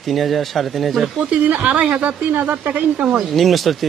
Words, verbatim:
তিন হাজার সাড়ে তিন হাজার প্রতিদিন আড়াই হাজার তিন হাজার টাকা ইনকাম হয় নিম্ন স্তর